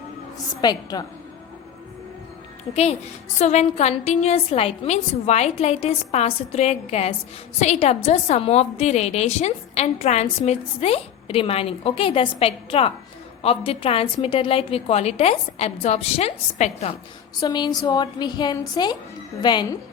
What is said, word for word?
spectra. Okay, so when continuous light means white light is passed through a gas, so it absorbs some of the radiations and transmits the remaining. Okay, the spectra of the transmitted light we call it as absorption spectrum. So means what we can say, when